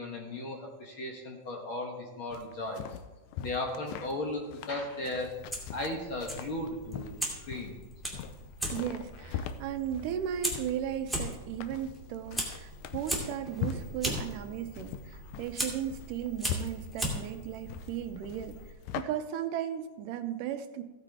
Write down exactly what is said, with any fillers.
on a new appreciation for all the small joys. They often overlook because their eyes are glued to screens. Yes, and they might realize that even though phones are useful and amazing, they shouldn't steal moments that make life feel real because sometimes the best